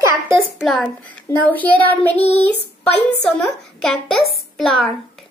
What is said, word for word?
cactus plant. Now here are many spines on a cactus plant.